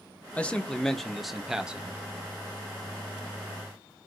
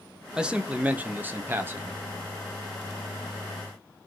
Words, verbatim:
I simply mentioned this in passing.